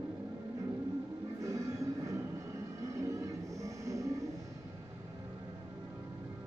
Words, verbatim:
(no speech)